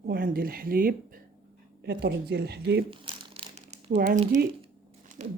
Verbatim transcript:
وعندي الحليب، اطر ديال الحليب، وعندي